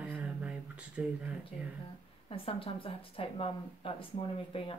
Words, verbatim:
I am able to do that, do yeah. That. And sometimes I have to take Mum, like this morning we've been up